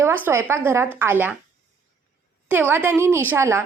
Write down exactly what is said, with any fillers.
तेव्हा स्वयंपाकघरात आल्या तेव्हा त्यांनी निशाला